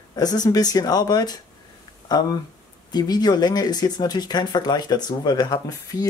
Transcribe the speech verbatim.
Es ist ein bisschen Arbeit. Ähm, die Videolänge ist jetzt natürlich kein Vergleich dazu, weil wir hatten viel